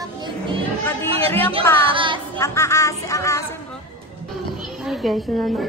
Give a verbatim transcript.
Kadiri ang pang. Ang aasi, ang asim mo. Ay guys, ano